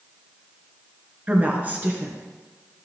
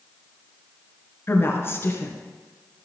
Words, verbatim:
Her mouth stiffened.